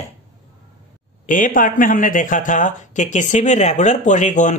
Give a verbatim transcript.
ए part में हमने देखा था कि किसी भी रेगुलर पॉलीगॉन